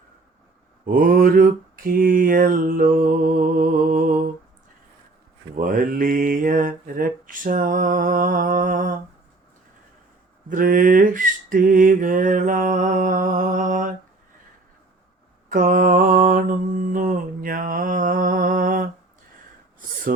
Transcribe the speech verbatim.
ഒരുക്കിയല്ലോ വലിയ രക്ഷ ദൃഷ്ടികളാൽ കാണുന്നു ഞാൻ.